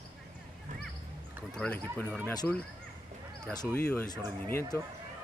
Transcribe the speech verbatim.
Controla el equipo uniforme azul, que ha subido en su rendimiento.